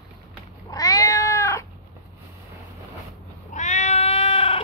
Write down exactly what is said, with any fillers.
(no speech)